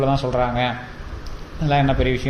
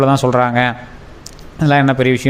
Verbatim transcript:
தான் சொல்கிறாங்க. இதெல்லாம் என்ன பெரிய விஷயம்.